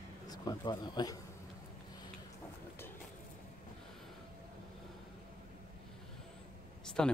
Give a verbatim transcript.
It's quite bright that way. But stunning.